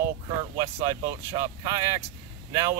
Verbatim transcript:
all current Westside Boat Shop kayaks, now with